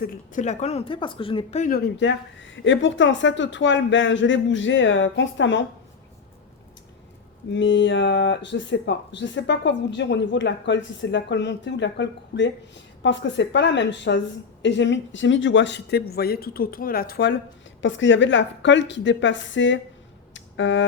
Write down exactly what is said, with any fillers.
C'est de la colle montée parce que je n'ai pas eu de rivière. Et pourtant, cette toile, ben, je l'ai bougée euh, constamment. Mais euh, je ne sais pas. Je ne sais pas quoi vous dire au niveau de la colle, si c'est de la colle montée ou de la colle coulée. Parce que c'est pas la même chose. Et j'ai mis, j'ai mis du washi tape, vous voyez, tout autour de la toile. Parce qu'il y avait de la colle qui dépassait... Euh,